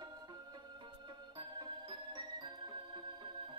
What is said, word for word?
(no speech)